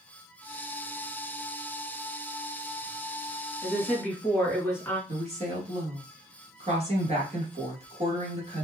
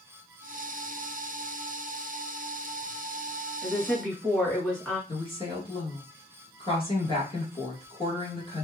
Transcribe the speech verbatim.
As I said before, it was on. We sailed low, crossing back and forth, quartering the country.